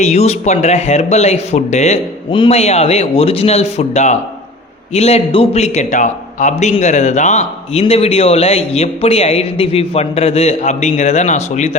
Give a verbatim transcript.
Use பண்ணுற Herbalife food உண்மையாகவே original ஃபுட்டா இல்லை டூப்ளிகேட்டா அப்படிங்கிறது தான் இந்த வீடியோவில் எப்படி ஐடென்டிஃபை பண்ணுறது அப்படிங்கிறத நான் சொல்லித்தரேன்.